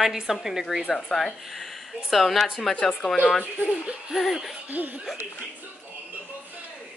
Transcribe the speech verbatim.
ninety something degrees outside, so not too much else going on.